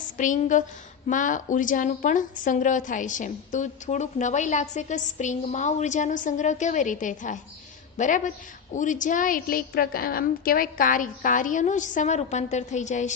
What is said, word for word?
સ્પ્રિંગમાં ઉર્જાનો પણ સંગ્રહ થાય છે. તો થોડુંક નવાઈ લાગશે કે સ્પ્રિંગમાં ઉર્જાનો સંગ્રહ કેવી રીતે થાય, બરાબર. ઉર્જા એટલે એક પ્રકાર આમ કહેવાય કાર્ય કાર્યનું જ શેમાં રૂપાંતર થઈ જાય છે,